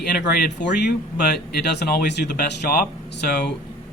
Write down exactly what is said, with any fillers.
integrated for you, but it doesn't always do the best job. So